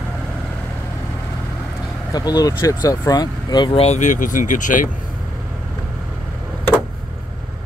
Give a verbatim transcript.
A couple little chips up front, but overall the vehicle's in good shape.